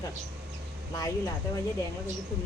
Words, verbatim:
ลายอยู่ล่ะแต่ว่ายายแดงแล้วก็ญี่ปุ่น